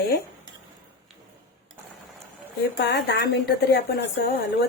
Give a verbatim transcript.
हे पहा दहा मिनिटं तरी आपण असं हलवत